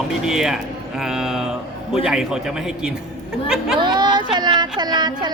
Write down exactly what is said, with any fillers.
ของดีๆอ่ะผู้ใหญ่เขาจะไม่ให้กินเออฉลาดฉลาดฉลาด